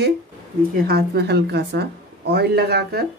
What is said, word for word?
देखिए हाथ में हल्का सा ऑयल लगाकर